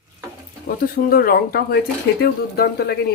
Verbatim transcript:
কত সুন্দর রংটা হয়েছে, খেতেও দুর্দান্ত লাগে।